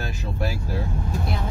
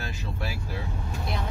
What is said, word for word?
National Bank there. Yeah.